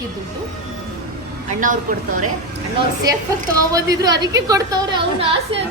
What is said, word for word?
ದುಡ್ಡು ಅಣ್ಣವ್ರು ಕೊಡ್ತವ್ರೆ. ಅಣ್ಣವ್ರು ಸೇಫ್ ಆಗಿ ತಗೊಂಡ್ಬಂದಿದ್ರು, ಅದಕ್ಕೆ ಕೊಡ್ತವ್ರೆ. ಅವ್ನ ಆಸೆ